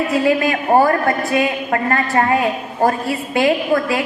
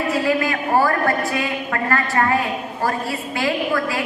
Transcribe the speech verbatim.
जिले में और बच्चे पढ़ना चाहे और इस बैग को देख